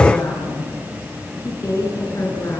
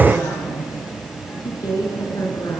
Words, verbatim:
He gave her her ground.